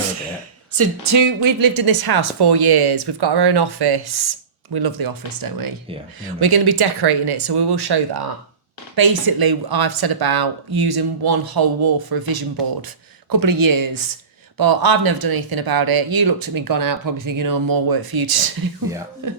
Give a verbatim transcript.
a bit. So two, we've lived in this house four years. We've got our own office. We love the office, don't we? Yeah. yeah. We're going to be decorating it, so we will show that. Basically, I've said about using one whole wall for a vision board a couple of years, but I've never done anything about it. You looked at me, gone out, probably thinking, oh, more work for you to do. Yeah.